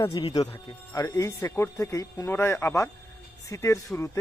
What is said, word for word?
জীবিত থাকে। আর এই শেকড় থেকেই পুনরায় আবার শীতের শুরুতে